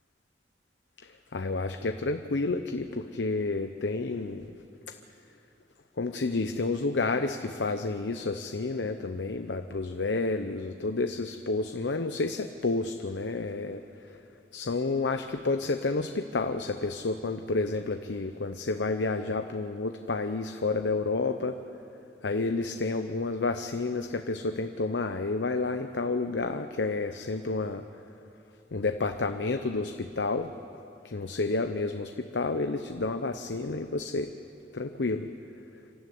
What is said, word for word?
Ah, eu acho que é tranquilo aqui, porque tem, como que se diz, tem uns lugares que fazem isso assim, né, também, para os velhos, todos esses postos, não é, não sei se é posto, né, é- são, acho que pode ser até no hospital, se a pessoa, quando, por exemplo, aqui, quando você vai viajar para um outro país fora da Europa, aí eles têm algumas vacinas que a pessoa tem que tomar, aí vai lá em tal lugar, que é sempre uma, um departamento do hospital, que não seria mesmo hospital, eles te dão a vacina e você, tranquilo.